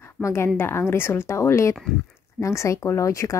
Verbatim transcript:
maganda ang resulta ulit ng psychological